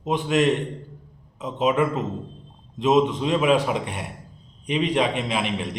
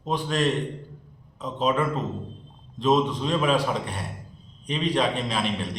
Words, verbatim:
ਉਸ ਦੇ according to ਜੋ ਦਸੂਹੇ ਵਾਲਾ ਸੜਕ ਹੈ ਇਹ ਵੀ ਜਾ ਕੇ ਮਿਆਣੀ ਮਿਲਦੀ